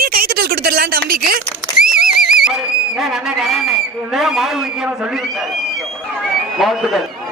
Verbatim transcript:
கைத்தட்டல் கொடுத்துடலாம் தம்பிக்கு. மாடு